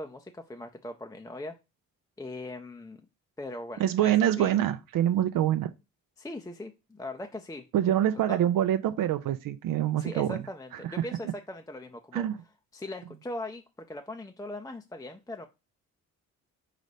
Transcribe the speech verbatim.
de música fui más que todo por mi novia. Em, pero bueno, Es buena, es sí, buena. Tiene música buena. sí, sí, sí, la verdad es que sí. Pues yo no les pagaría un boleto, pero pues sí, tiene Sí, música buena. exactamente. Yo pienso exactamente lo mismo, como si la escucho ahí porque la ponen y todo lo demás está bien, pero